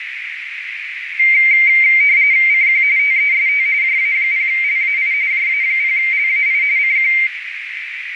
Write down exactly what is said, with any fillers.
(no speech)